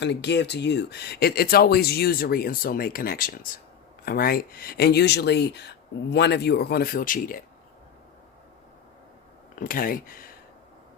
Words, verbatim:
going to give to you. It, it's always usury in soulmate connections. All right. And usually one of you are going to feel cheated. Okay.